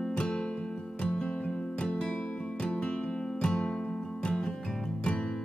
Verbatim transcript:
(no speech)